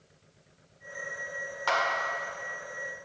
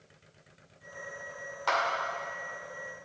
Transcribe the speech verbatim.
(no speech)